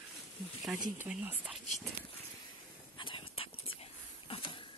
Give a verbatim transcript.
Один двойной торчит. А то я вот так на тебя. Опа.